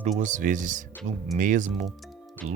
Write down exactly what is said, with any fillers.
duas vezes no mesmo